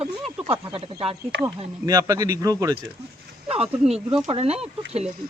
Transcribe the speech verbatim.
একটু কথা কাটাকাটি, আর কিছু হয়নি। আপনাকে নিগ্রহ করেছে? না, অত নিগ্রহ করে নাই, একটু ঠেলে দিই।